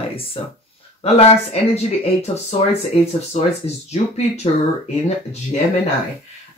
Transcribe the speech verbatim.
The last energy, the Eight of Swords. The Eight of Swords is Jupiter in Gemini.